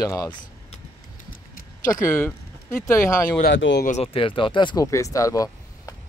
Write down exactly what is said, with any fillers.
Ugyanaz. Csak ő itt hány órát dolgozott érte a Tesco pénztárba,